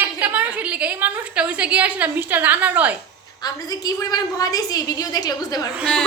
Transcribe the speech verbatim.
একটা মানুষের লেগে এই মানুষটা হইছে গিয়ে আসলে মিস্টার রানা রয়। আমরা যে কি পরিমাণে ভয় দিয়েছি ভিডিও দেখলে বুঝতে পারবেন।